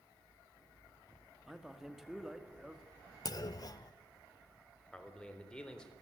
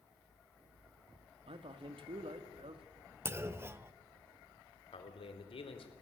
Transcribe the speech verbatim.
I thought him too late, though. Probably in the dealings.